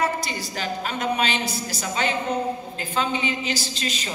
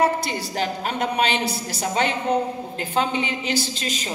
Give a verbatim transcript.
practice that undermines the survival of the family institution